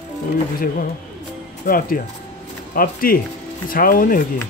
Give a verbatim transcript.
여기 보세요. 이거 앞뒤야. 앞뒤 잘 오네 여기.